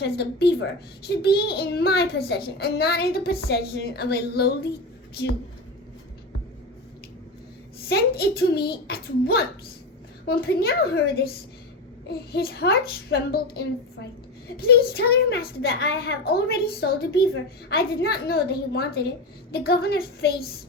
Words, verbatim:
as the beaver should be in my possession and not in the possession of a lowly Jew. Send it to me at once. When Peniel heard this, his heart trembled in fright. Please tell your master that I have already sold the beaver. I did not know that he wanted it. The governor's face